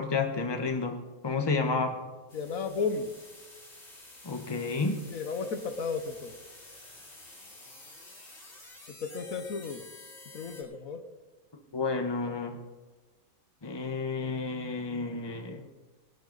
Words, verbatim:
Ya te me rindo. ¿Cómo se llamaba? Se llamaba Bobby. Ok. Ok, vamos empatados entonces. Te toca hacer su, su pregunta, por favor. Bueno. Eh...